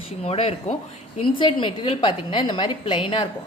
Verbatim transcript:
ஃபினிஷிங்கோடு இருக்கும். Inside material பார்த்திங்கன்னா இந்த மாதிரி பிளைனாக இருக்கும்.